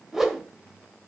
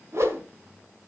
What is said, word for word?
(no speech)